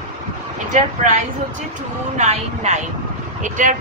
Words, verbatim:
এটার প্রাইস হচ্ছে two nine nine. এটার